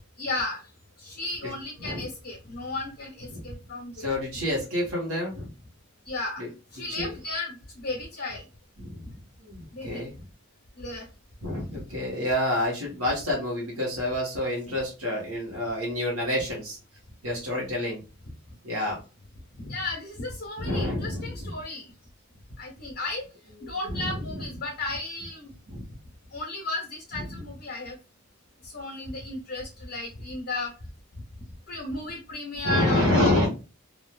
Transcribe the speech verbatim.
Yeah, she Did- only can escape. No one can escape from there. So did she escape from there? Yeah, Did, she did left she? their baby child. Baby. Okay. Le- Okay. Yeah, I should watch that movie because I was so interested in uh, in your narrations, your storytelling. Yeah. Yeah, this is a so many interesting story. I think I don't love movies, but I only watch these types of movie. I have shown in the interest, like in the pre- movie premiere or